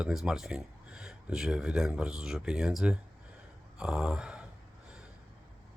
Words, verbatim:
Żadnych zmartwień, że wydałem bardzo dużo pieniędzy, a